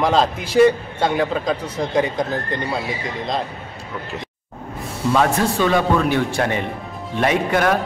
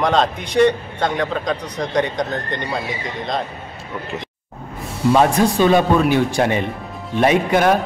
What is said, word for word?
मला अतिशय चांगल्या प्रकारचं सहकार्य करण्यास त्यांनी मान्य केलेलं आहे। ओके, माझं सोलापूर न्यूज चॅनेल लाईक करा,